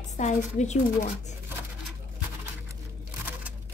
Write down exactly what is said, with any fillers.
size which you want.